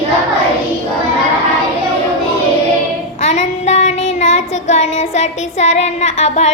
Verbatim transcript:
आनंदाने नाच गाण्यासाठी साऱ्यांना आभाळ